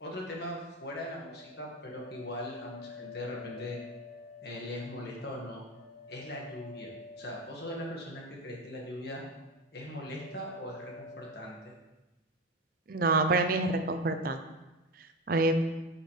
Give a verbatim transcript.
Otro tema fuera de la música, pero que igual a mucha gente de repente eh, les molesta o no, es la lluvia. O sea, ¿vos sos de las personas que crees que la lluvia es molesta o es reconfortante? No, para mí es reconfortante. A mí